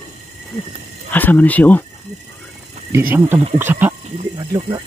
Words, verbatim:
Asa man siya oh. Di siya mo tabuk og sapa. Dili madlok na.